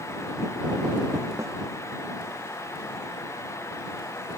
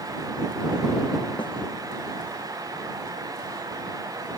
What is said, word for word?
(no speech)